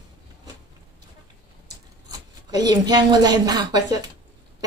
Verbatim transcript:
ก็ยิ้มแห้งเมื่อไรมาว่าจะ